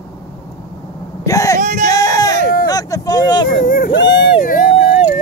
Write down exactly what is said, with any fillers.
Get it! Get it! Knock the phone over!